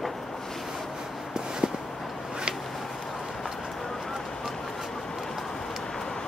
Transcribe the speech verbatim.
(no speech)